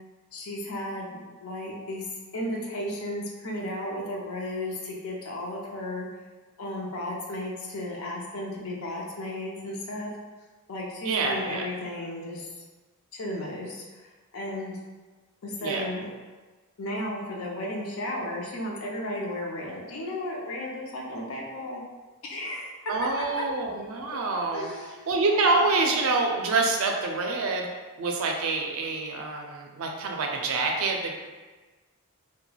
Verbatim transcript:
she's had, like, these invitations printed out with a rose to give to all of her, um, bridesmaids to ask them to be bridesmaids and stuff. Like, she's done Yeah, yeah. everything just to the most, and Yeah. so now for the wedding shower, she wants everybody to wear red. Do you know what red looks like on a basketball? Oh, wow. Well, you can always, you know, dress up the red with, like, a a, um, like, kinda like a jacket that